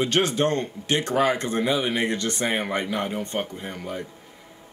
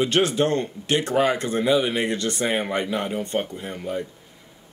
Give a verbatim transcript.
But just don't dick ride because another nigga just saying like, nah, don't fuck with him. Like,